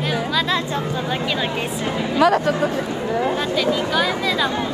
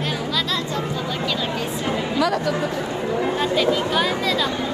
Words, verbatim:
でもまだちょっとドキドキする。まだちょっとドキドキする。だってにかいめだもん。